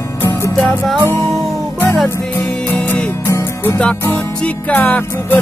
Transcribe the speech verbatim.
ku tak mau berhenti, ku takut jika ku ber